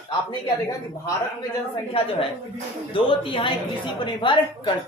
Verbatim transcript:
आपने क्या देखा कि भारत में जनसंख्या जो है दो तिहाई कृषि पर निर्भर करती